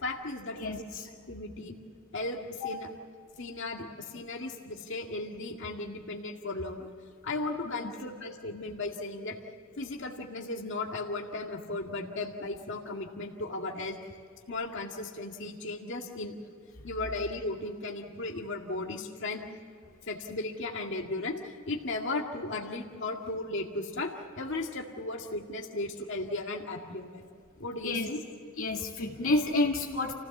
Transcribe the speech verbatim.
Fact is that yes. Activity help scenery, sceneries stay healthy and independent for longer. I want to Yes. conclude my statement by saying that physical fitness is not a one-time effort but a lifelong commitment to our health. Small consistency changes in your daily routine can improve your body strength, flexibility and endurance. It never too early or too late to start. Every step towards fitness leads to healthier and happier life. What do you Yes, say? yes, fitness and sports